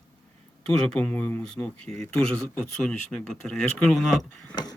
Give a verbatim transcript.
Тоже, по-моєму, з Nokia. І теж від сонячної батареї. Я ж кажу, вона